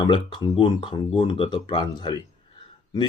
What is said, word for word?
त्यामुळे खंगून खंगून गतप्राण झाली.